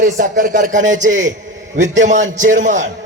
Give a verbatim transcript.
साखर कारखान्याचे विद्यमान चेअरमन